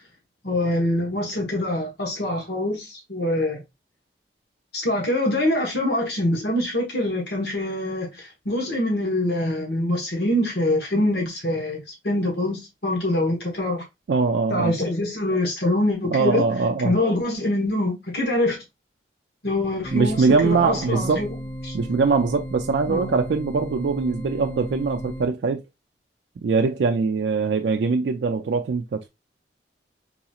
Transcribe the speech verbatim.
والممثل كذا أصلع خالص وأصلع كده، ودايما أفلامه أكشن. بس أنا مش فاكر، كان في جزء من ال- من الممثلين في فيلم اكسبندبلز برضه، لو أنت تعرف، اه اه بتاع اه سيلفستر ستالوني اه وكده. اه اه كان اه هو جزء منه، أكيد عرفته. اللي هو في مش ممثل كده مجمع أصلع بالظبط، فيه. مش مجمع بالظبط، بس انا عايز اقول لك على فيلم برضه اللي هو بالنسبه لي افضل فيلم انا اتفرجت عليه في حياتي. يا ريت يعني، آه، هيبقى جميل جدا لو طلعت انت